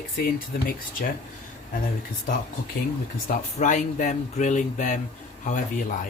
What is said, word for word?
Mix it into the mixture, and then we can start cooking. We can start frying them, grilling them, however you like.